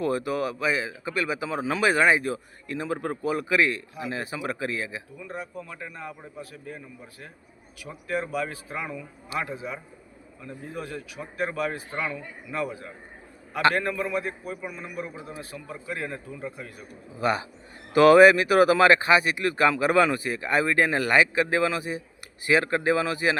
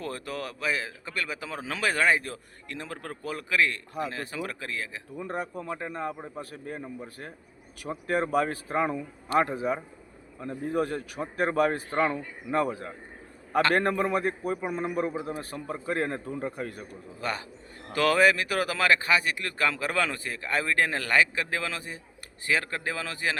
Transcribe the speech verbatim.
આપવો હોય તો ભાઈ કપિલભાઈ તમારો નંબર જણાવી દો, એ નંબર પર કોલ કરી અને સંપર્ક કરી શકે. ધૂન રાખવા માટેના આપણી પાસે બે નંબર છે, છોતેર બાવીસ ત્રાણું આઠ હજાર અને બીજો છે છોતેર બાવીસ ત્રાણું નવ હજાર. આ બે નંબરમાંથી કોઈ પણ નંબર ઉપર તમે સંપર્ક કરી અને ધૂન રખાવી શકો છો. વાહ! તો હવે મિત્રો તમારે ખાસ એટલું જ કામ કરવાનું છે કે આ વિડીયોને લાઇક કરી દેવાનો છે, શેર કરી દેવાનો છે અને